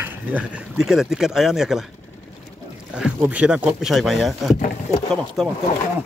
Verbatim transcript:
Ya, dikkat et, dikkat, ayağını yakala. Oh, o bir şeyden korkmuş hayvan ya. Oh, tamam, tamam, tamam.